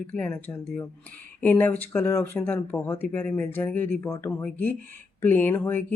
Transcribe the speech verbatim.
ਲੈਣਾ ਚਾਹੁੰਦੇ ਹੋ। ਇਹਨਾਂ ਵਿੱਚ ਕਲਰ ਆਪਸ਼ਨ ਤੁਹਾਨੂੰ ਬਹੁਤ ਹੀ ਪਿਆਰੇ ਮਿਲ ਜਾਣਗੇ। ਇਹਦੀ ਬਾਟਮ ਹੋਏਗੀ ਪਲੇਨ ਹੋਏਗੀ